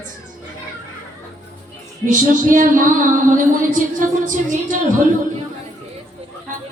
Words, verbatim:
বিষ্ণুপ্রিয়ার মা মনে মনে চিন্তা করছে মেয়েটার হলো